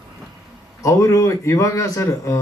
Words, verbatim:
ಅವರು ಇವಾಗ ಸರ್